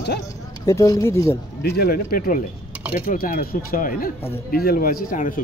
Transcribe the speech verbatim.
Petrol कि diesel? Diesel होइन, पेट्रोलले। Petrol चाँडो सुक्छ होइन, डिजल भएपछि चाँडो सुक्छ।